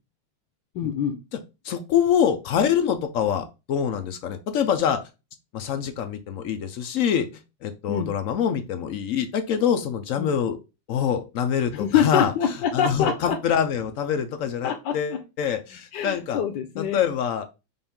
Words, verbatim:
うんうん。じゃ、そこを変えるのとかはどうなんですかね？例えばじゃあ、ま、さんじかん見てもいいですし、えっと、ドうん。ラマも見てもいい。だけど、そのジャうん。ムを舐めるとか、あの、カップラーメンを食べるとかじゃなくて、なんか、そうですね。例えば